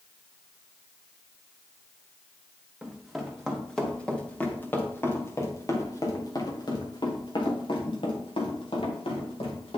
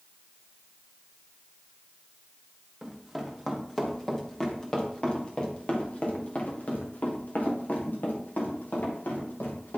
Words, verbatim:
(no speech)